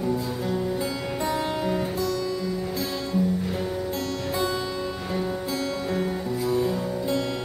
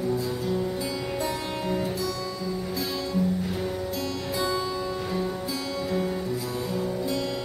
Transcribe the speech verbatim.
(no speech)